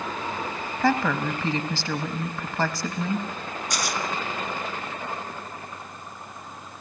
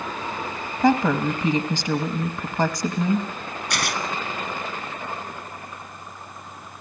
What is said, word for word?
"Pepper," repeated Mister Whitney, perplexedly.